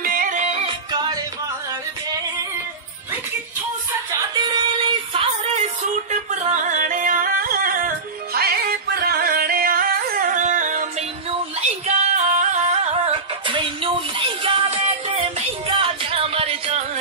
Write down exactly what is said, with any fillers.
मेरे काले वाल वे किथों सजा तेरे लिए सारे सूट पुराने हाय पुराने मैनू लहंगा मैनू लहंगा